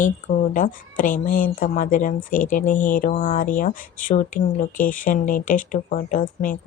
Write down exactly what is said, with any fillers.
కూడా ప్రేమ ఎంత మధురం serial hero Arya shooting location latest photos మీకు